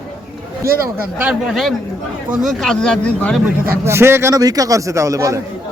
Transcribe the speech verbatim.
সে কেন ভিক্ষা করছে তাহলে বলেন?